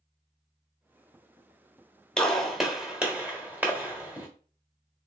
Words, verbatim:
(no speech)